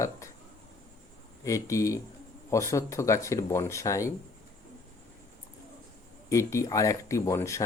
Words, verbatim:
এটি অশ্বত্থ গাছের বনসাই। এটি আর একটি বনসাই।